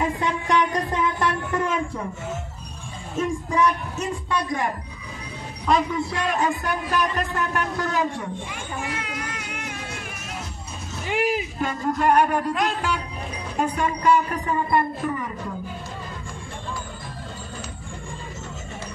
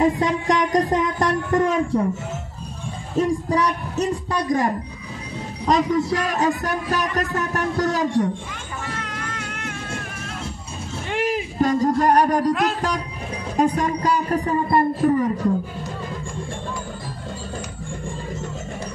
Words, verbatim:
S M K Kesehatan Purworejo, Instagram official S M K Kesehatan Purworejo, dan juga ada di TikTok S M K Kesehatan Purworejo.